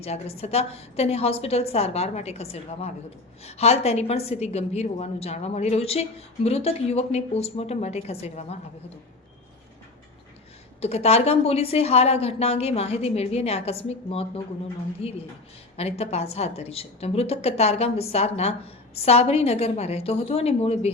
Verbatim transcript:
ઇજાગ્રસ્ત થતા તેને હોસ્પિટલ સારવાર માટે ખસેડવામાં આવ્યો હતો। હાલ તેની પણ સ્થિતિ ગંભીર હોવાનું જાણવા મળી રહ્યું છે। મૃતક યુવકને પોસ્ટમોર્ટમ માટે ખસેડવામાં આવ્યો હતો। તો કતારગામ પોલીસે હાલ આ ઘટના અંગે માહિતી મેળવી અને આકસ્મિક મોતનો ગુનો નોંધી અને તપાસ હાથ ધરી છે। તો મૃતક કતારગામ વિસ્તારના સાબરીનગરમાં રહેતો હતો અને મૂળ